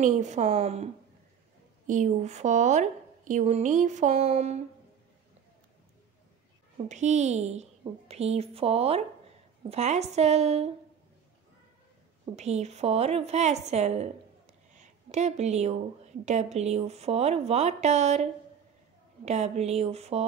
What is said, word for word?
uniform. U for uniform. V. V for vessel. V for vessel. W. W for water. W for